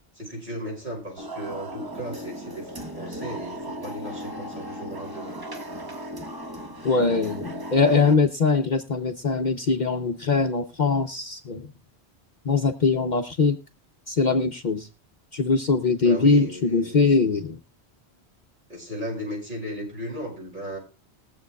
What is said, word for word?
ces futurs médecins, parce que en tout cas, c'est c'est des Français et il faut pas les lâcher comme ça du jour au lendemain. Ouais. Et, et un médecin, il reste un médecin, même s'il est en Ukraine, en France, euh, dans un pays en Afrique, c'est la même chose. Tu veux sauver des Ben vies, tu le oui, fais. et- et c'est l'un des métiers les, les plus nobles. Ben,